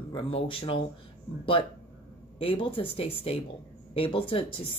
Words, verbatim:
emotional, but able to stay stable, able to, to